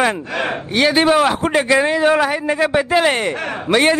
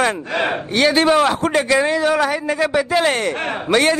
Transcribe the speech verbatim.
iyadiiba wax ku dhaganayd oo lahayd naga bedele ma